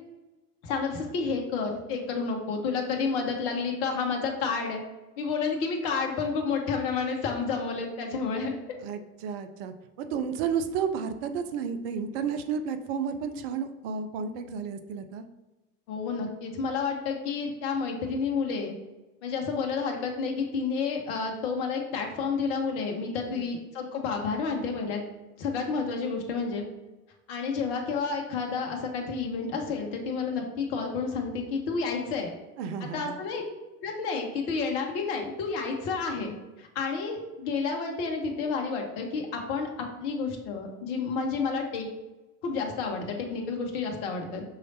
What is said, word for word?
सांगत असतात, की "हे कर, ते करू नको. तुला कधी मदत लागली का? हा माझा कार्ड आहे." मी बोलेन, की मी कार्ड पण खूप मोठ्या प्रमाणात जम जमवलेत त्याच्यामुळे. अच्छा, अच्छा. मग तुमचं नुसतं भारतातच नाही, तर इंटरनॅशनल प्लॅटफॉर्मवर पण छान अ, कॉन्टॅक्ट झाले असतील आता? हो, नक्कीच. मला वाटतं, की त्या मैत्रिणीमुळे म्हणजे असं बोलायला हरकत नाही, की तिने अ, तो मला एक प्लॅटफॉर्म दिल्यामुळे मी तर हं. तिचा खूप आभार मानते पहिल्यात. सगळ्यात महत्त्वाची गोष्ट म्हणजे. आणि जेव्हा केव्हा एखादा असा काहीतरी इव्हेंट असेल, तर ती मला नक्की कॉल करून सांगते, की "तू यायचंय." आता असं नाही विचारत नाही, की "तू येणार की नाही?" "तू यायचं आहे." आणि गेल्यावरती आणि तिथे भारी वाटतं, की आपण आपली गोष्ट जी म्हणजे मला टेक खूप जास्त आवडतं. टेक्निकल गोष्टी जास्त आवडतात.